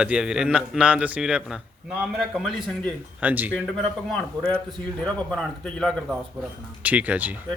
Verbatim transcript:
ਵਧੀਆ ਵੀਰੇ ਨਾਮ ਦੱਸੀ ਵੀਰੇ ਆਪਣਾ ਨਾਮ ਮੇਰਾ ਕਮਲਜੀਤ ਸਿੰਘ ਜੀ ਹਾਂਜੀ ਪਿੰਡ ਮੇਰਾ ਭਗਵਾਨਪੁਰ ਹੈ ਤਹਿਸੀਲ ਡੇਰਾ ਬਾਬਾ ਨਾਨਕ ਤੇ ਜ਼ਿਲ੍ਹਾ ਗੁਰਦਾਸਪੁਰ ਆਪਣਾ ਠੀਕ ਹੈ ਜੀ